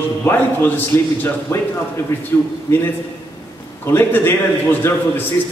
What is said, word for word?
While it was asleep, it just wake up every few minutes, collect the data that was there for the system.